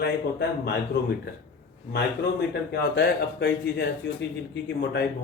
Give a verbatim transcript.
एक होता है माइक्रोमीटर। माइक्रोमीटर क्या होता है, अब कई चीजें ऐसी होती है जिनकी की मोटाई